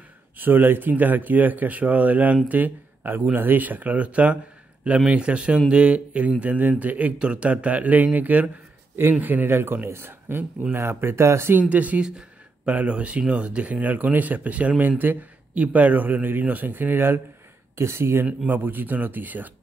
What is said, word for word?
sobre las distintas actividades que ha llevado adelante, algunas de ellas, claro está, la administración del intendente Héctor Tata Leinecker en General Conesa. ¿eh? Una apretada síntesis para los vecinos de General Conesa especialmente y para los rionegrinos en general que siguen Mapuchito Noticias.